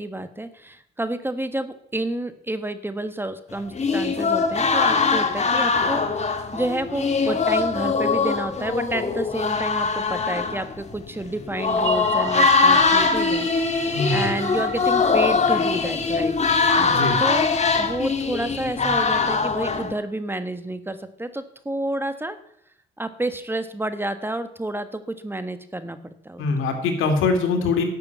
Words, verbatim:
सही बात है। कभी-कभी जब इनएविटेबल सर्कमस्टेंसेस होते हैं, तो आपको होता है कि आपको जो है वो टाइम घर पे भी देना होता है, but at the same time आपको पता है कि आपके कुछ डिफाइंड रोल्स एंड रिस्पॉन्सिबिलिटीज़ हैं and you are getting paid to do that, right? जी। तो वो थोड़ा-सा ऐसा हो जाता है कि भाई उधर भी मैनेज नहीं कर सकते, तो थोड़ा-सा आप पे स्ट्रेस बढ़ जाता है और थोड़ा तो कुछ मैनेज करना पड़ता है हुँ, उसमें। आपकी कम्फर्ट ज़ोन थोड़ी